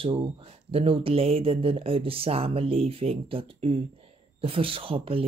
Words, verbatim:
zo de noodlijdenden uit de samenleving tot u, de verschoppeling